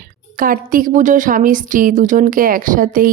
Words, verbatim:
কার্তিক পুজো স্বামী স্ত্রী দুজনকে একসাথেই